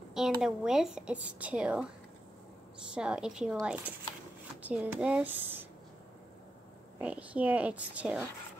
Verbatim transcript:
And the width is two. So if you like do this right here, it's two.